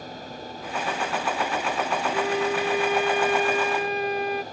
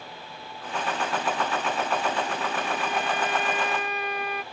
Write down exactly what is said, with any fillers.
(no speech)